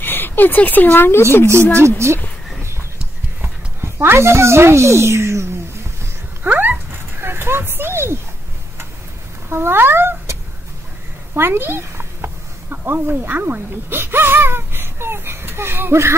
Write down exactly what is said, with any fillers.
It took too long. It took too long. Why is it not working? Huh? I can't see. Hello? Wendy? Oh wait, I'm Wendy. What